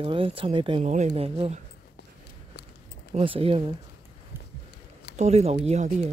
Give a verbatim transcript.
我咧趁你病攞你命啊！咁啊死啦！多啲留意下啲嘢。